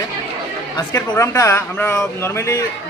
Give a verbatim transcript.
আজকের প্রোগ্রামটা আমরা নর্মালি